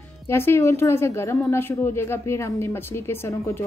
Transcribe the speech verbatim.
जैसे ही ऑयल थोड़ा सा गर्म होना शुरू हो जाएगा, फिर हमने मछली के सरों को जो